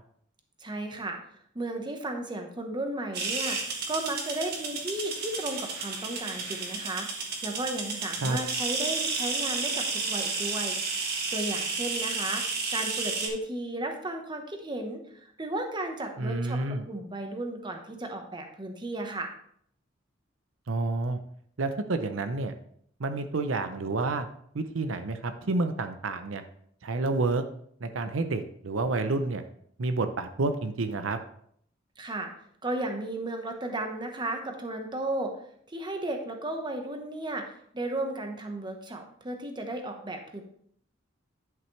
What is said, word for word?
ใช่ค่ะเมืองที่ฟังเสียงคนรุ่นใหม่เนี่ยก็มักจะได้พื้นที่ที่ตรงกับความต้องการจริงนะคะแล้วก็ยังสาครัมารถบใช้ได้ใช้งานได้กับทุกวัยด้วยตัวอย่างเช่นนะคะการเปิดเวทีรับฟังความคิดเห็นหรือว่าการจัดอืเวิร์กช็อปกับกลุ่มมวัยรุ่นก่อนที่จะออกแบบพื้นที่อะค่ะ อ๋อแล้วถ้าเกิดอย่างนั้นเนี่ยมันมีตัวอย่างหรือว่าวิธีไหนไหมครับที่เมืองต่างๆเนี่ยใช้แล้วเวิร์กในการให้เด็กหรือว่าวัยรุ่นเนี่ยมีบทบาทร่วมจริงๆอะครับค่ะก็อย่างมีเมืองรอตเตอร์ดัมนะคะกับโทรอนโตที่ให้เด็กแล้วก็วัยรุ่นเนี่ยได้ร่วมกันทำเวิร์กช็อปเพื่อที่จะได้ออกแบบพื้น